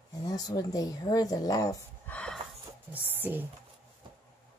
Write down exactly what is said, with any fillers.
And that's when they heard the laugh. Let's see.